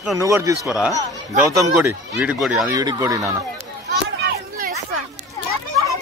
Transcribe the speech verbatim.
నువ్వు కూడా తీసుకోరా గౌతమ్ కొడి వీడికి కొడి అది వీడికి కొడి నాన్న